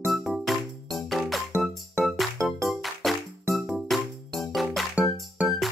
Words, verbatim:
(no speech)